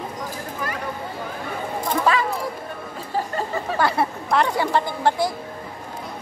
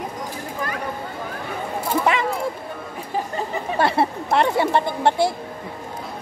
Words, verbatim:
Pangit. Para siyang batik-batik.